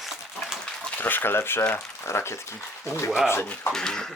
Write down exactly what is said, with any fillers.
troszkę lepsze rakietki. Wow.